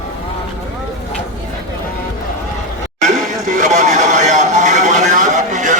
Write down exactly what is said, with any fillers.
നിരപാധിതമായ